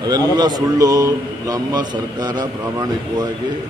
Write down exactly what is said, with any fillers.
ಅವೆಲ್ಲ ಸುಳ್ಳು. ನಮ್ಮ ಸರ್ಕಾರ ಪ್ರಾಮಾಣಿಕವಾಗಿ